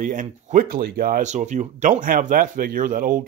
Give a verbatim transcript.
and quickly, guys. So if you don't have that figure, that old